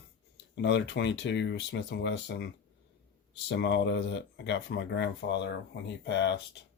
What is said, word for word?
another twenty-two Smith and Wesson semi-auto that I got from my grandfather when he passed.